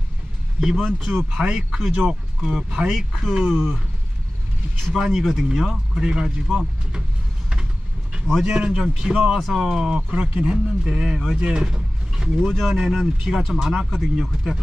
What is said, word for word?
이번 주 바이크족 그 바이크 주간이거든요. 그래가지고 어제는 좀 비가 와서 그렇긴 했는데 어제 오전에는 비가 좀 안 왔거든요. 그때